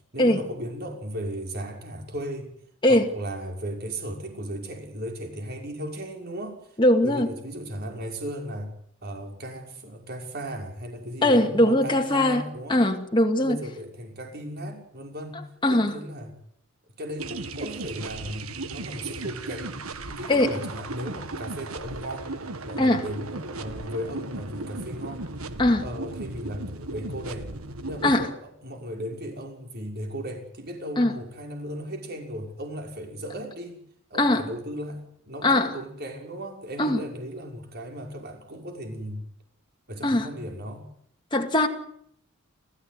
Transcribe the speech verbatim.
nếu mà nó ê, có biến động về giá cả thuê hoặc ê, là về cái sở thích của giới trẻ, giới trẻ thì hay đi theo trend đúng không? đúng Bởi vì rồi. là ví dụ chẳng hạn ngày xưa là uh, ca ca pha à, hay là cái gì đấy Ê, đúng nó rồi, ca pha. alpha đúng không? À, đúng Thế rồi. bây giờ lại thành Catinat vân vân. Thì em thấy À, là cái đấy cũng có thể là nó là một sự tốn kém. Ví ê, dụ là chẳng hạn nếu mà cà phê của ông ngon và à, đến ờ, với ông là vì cà phê ngon, à, ờ, thay vì là để cô đẹp, nhưng mà bây giờ à, mọi người đến vì ông vì để cô đẹp thì biết đâu một à, hai năm nữa nó hết trend rồi ông lại phải dỡ hết đi, ông lại phải đầu à, tư lại, nó cũng à, tốn kém đúng không? Thì em nghĩ là à, đấy là một cái mà các bạn cũng có thể nhìn và trong cái quan à. điểm đó. Thật ra